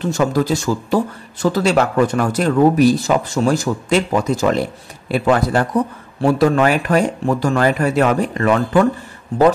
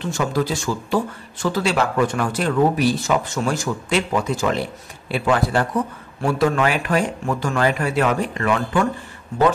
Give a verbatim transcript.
শব্দ হচ্ছে সত্য, সত্য দিয়ে বাক্য রচনা হচ্ছে রবি সব সময় সত্যের পথে চলে। এরপর আছে দেখো মধ্য নয় ঠয়ে, মধ্য নয় ঠয়ে দিয়ে হবে লণ্ঠন।